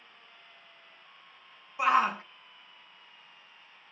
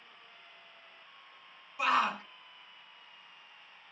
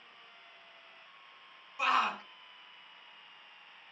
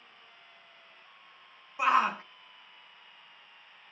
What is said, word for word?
Fuck!